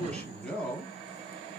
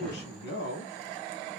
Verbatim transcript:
course you know